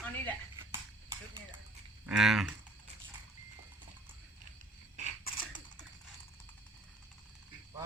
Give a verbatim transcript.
เอานี่แหละชุดนี้แหละอ้าว